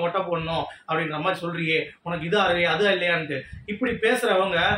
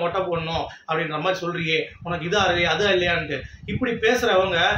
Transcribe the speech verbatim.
மொட்டை போடணும் அப்படின்ற மாதிரி சொல்றியே, உனக்கு இது அது இல்லையான்ட்டு இப்படி பேசுறவங்க